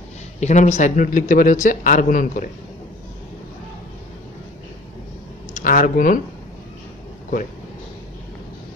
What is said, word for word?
এখানে আমরা side note লিখতে পারি হচ্ছে আর গুণন করে, আর গুণন করে।